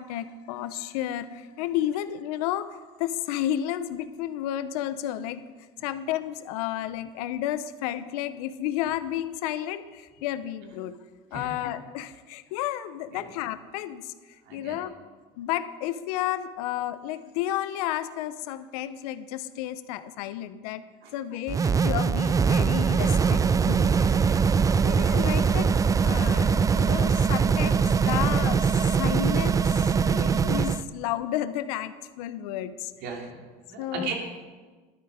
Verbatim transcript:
contact, posture, and even you know the silence between words also. Like sometimes, uh, like elders felt like if we are being silent, we are being rude. Uh, yeah, th- that happens, I you get know. it. But if we are uh, like they only ask us sometimes like just stay sta- silent. That's the way you are being very respectful. I really like that. Uh, you know, sometimes the silence like is louder than actual words. Yeah. So Again,